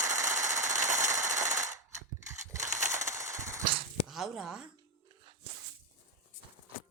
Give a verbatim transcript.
ఆవురా